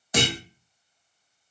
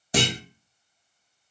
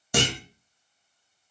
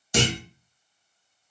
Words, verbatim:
(no speech)